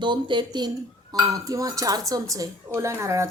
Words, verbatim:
दोन ते तीन किंवा चार चमचे ओल्या नारळाचं